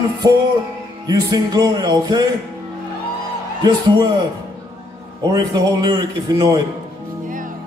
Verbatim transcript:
Four, you sing Gloria, okay? Just the word. Or if the whole lyric, if you know it.